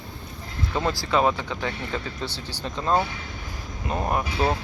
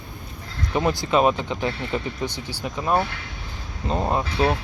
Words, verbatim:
Кому цікава така техніка, підписуйтесь на канал. Ну а хто